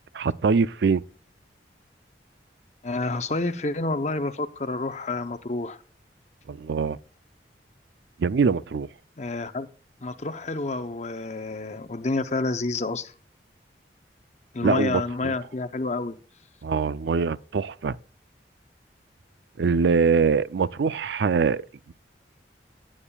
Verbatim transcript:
هتطيب فين؟ آه، هصيف فين؟ والله بفكر اروح آه، مطروح. الله، جميلة مطروح. آه، ح- مطروح حلوة و... آه، والدنيا فيها لذيذة اصلا. لا المية المية ومطروح، فيها حلوة قوي. اه المية تحفة. ال- مطروح آه،